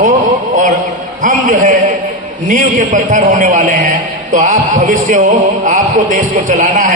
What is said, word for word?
और हम जो है नींव के पत्थर होने वाले हैं। तो आप भविष्य हो, आपको देश को चलाना है।